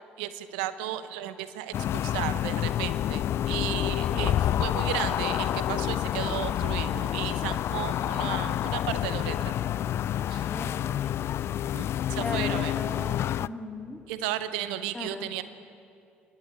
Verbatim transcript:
y el citrato los empieza a expulsar de repente. Y eh, fue muy grande el que pasó y se quedó obstruido y zancó una, una parte de la uretra. Se fue héroe. Y estaba reteniendo líquido, tenía